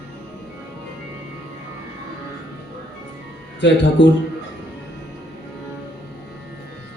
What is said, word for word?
জয় ঠাকুর।